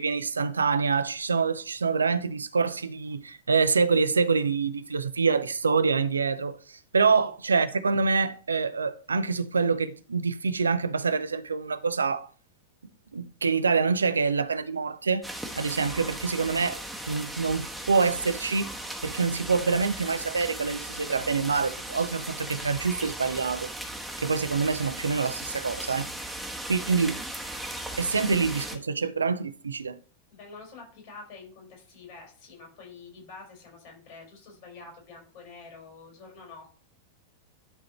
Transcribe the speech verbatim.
viene istantanea, ci sono, ci sono veramente discorsi di eh, secoli e secoli di, di filosofia, di storia indietro. Però, cioè, secondo me, eh, anche su quello che è difficile anche basare, ad esempio, una cosa che in Italia non c'è, che è la pena di morte, ad esempio, perché secondo me non può esserci, perché non si può veramente mai sapere qual è il tra bene e male, oltre al fatto che tra giusto e sbagliato, che poi secondo me sono più o meno la stessa cosa, eh. Quindi è sempre lì, cioè, cioè veramente difficile. Vengono solo applicate in contesti diversi, ma poi di base siamo sempre giusto o sbagliato, bianco o nero, giorno o notte.